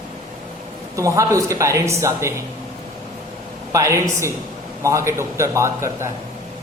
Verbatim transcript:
तो वहां पे उसके पेरेंट्स जाते हैं, पेरेंट्स से वहां के डॉक्टर बात करता है